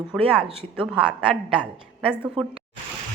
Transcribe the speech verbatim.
দুপুরে আলু সিদ্ধ ভাত আর ডাল, ব্যাস দুপুর